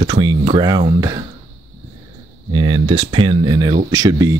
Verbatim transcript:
between ground and this pin, and it should be